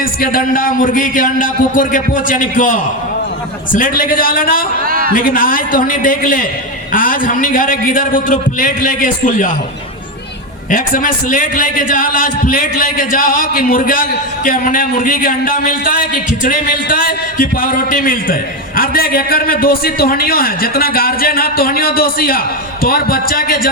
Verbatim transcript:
इसके डंडा, मुर्गी के अंडा, कुकुर के पोच यानी को स्लेट लेके जाला ना। लेकिन आज तो हमने देख ले, आज हमने घर गिदर पुत्र प्लेट लेके स्कूल जाओ। एक समय स्लेट लेके जाओ, आज प्लेट लेके जाओ कि मुर्गा के हमने मुर्गी के अंडा मिलता है कि खिचड़ी मिलता है कि पाव रोटी मिलता है। और देख एकर में दोषी तोहनियों है, जितना गार्जियन है तोहनियों दोषी है। तोहर बच्चा के